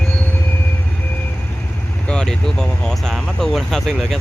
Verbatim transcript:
ก็ดีดตู้ปปหสามประตูนะครับซึ่งเหลือแค่